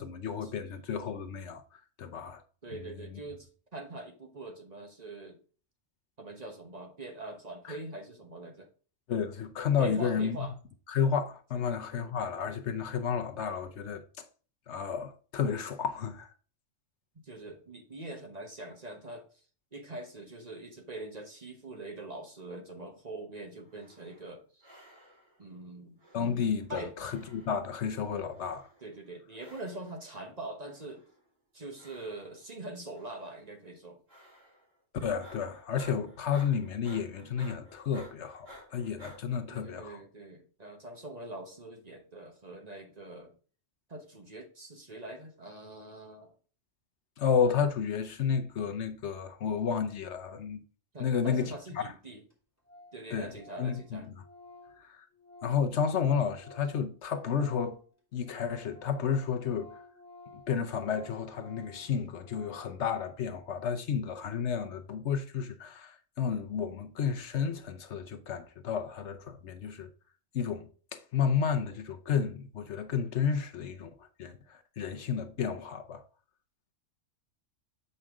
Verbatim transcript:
怎么就会变成最后的那样，对吧？对对对，就看他一步步的怎么是他们叫什么变啊转黑还是什么来着？对，就看到一个人黑化，慢慢的黑化了，而且变成黑帮老大了，我觉得呃特别爽。就是你你也很难想象他一开始就是一直被人家欺负的一个老实人，怎么后面就变成一个嗯当地的黑最大的黑社会老大。对对对，你也不能说他残暴，但是就是心狠手辣吧，应该可以说。对啊对啊，而且他里面的演员真的演的特别好，他演的真的特别好。对对，呃，张颂文老师演的和那个他的主角是谁来着？啊、呃，哦，他主角是那个那个我忘记了，那个那个警察。对对对，警察的警察。然后张颂文老师他就他不是说一开始他不是说就变成反派之后，他的那个性格就有很大的变化，他的性格还是那样的，不过是就是让我们更深层次的就感觉到了他的转变，就是一种慢慢的这种更我觉得更真实的一种人人性的变化吧。